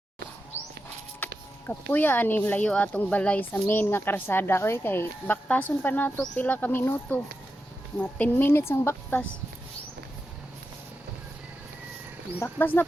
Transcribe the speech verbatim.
Kapuya ani layo atong balay sa main nga karsada oy kay baktason pa nato pila ka minuto. Mga ten minutes ang baktas. Baktas na